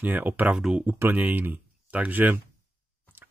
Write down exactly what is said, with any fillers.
je opravdu úplně jiný. Takže